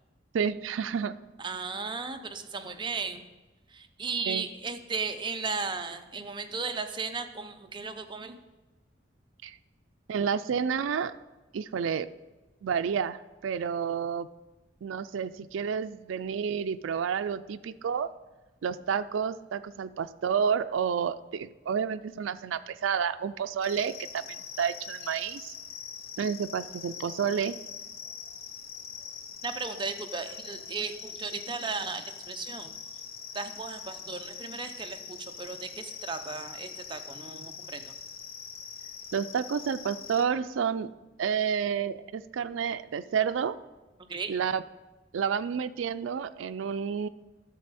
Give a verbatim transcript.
Sí, Ah, pero eso está muy bien. Y sí. este, en la, en el momento de la cena, ¿cómo- ¿qué es lo que comen? En la cena, híjole, varía, pero no sé, si quieres venir y probar algo típico, los tacos, tacos al pastor, o te- obviamente es una cena pesada, un pozole que también está hecho de maíz. No sé si sepas qué es el pozole. Una pregunta, disculpa. Eh, Escucho ahorita la, la expresión tacos al pastor. No es primera vez que la escucho, pero ¿de qué se trata este taco? No, no comprendo. Los tacos al pastor son, eh, es carne de cerdo, ¿Ok? la, la van metiendo en un